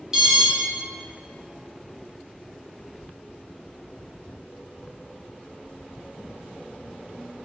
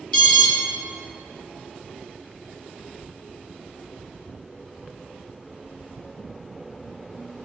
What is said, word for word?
(no speech)